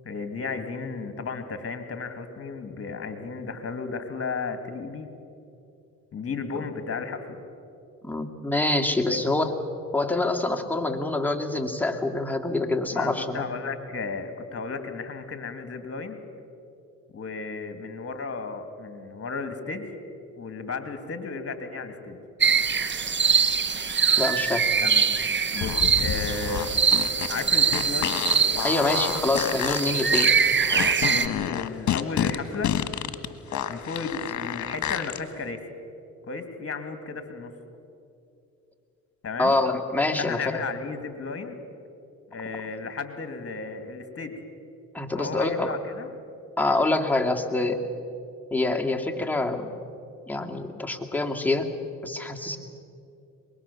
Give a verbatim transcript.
هي دي عايزين طبعا، انت فاهم تامر حسني ب- عايزين ندخله دخلة تليق بيه. دي البوم بتاع الحفلة. مم، ماشي. بس هو هو تامر اصلا افكاره مجنونه، بيقعد ينزل من السقف وبيعمل حاجات غريبه كده، بس ما لا اعرفش كنت انا. هقول لك كنت هقول لك ان احنا ممكن نعمل زيب لاين، ومن ورا من ورا الستيج، واللي بعد الستيج ويرجع تاني على الستيج. لا مش فاهم. كمل. بص، آه عارف الزيب لاين؟ ايوه ماشي خلاص، كملوا منين لفين؟ من اول الحفلة، من فوق ال- من الحتة اللي مفيهاش كراسي، كويس، في عمود كده في النص، تمام. اه ماشي ده انا هنعمل فاهم. عليه زيب لاين آه لحد ال- الستيج، هت- بس فهو اقول لك هيطلع كده. اقول لك حاجه. اصل هي هي فكره يعني تشويقيه مثيره، بس حاسس